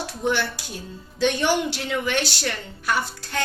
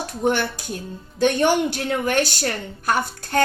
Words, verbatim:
not working. The young generation have